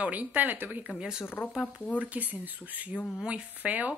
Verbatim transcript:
Ahorita le tuve que cambiar su ropa porque se ensució muy feo.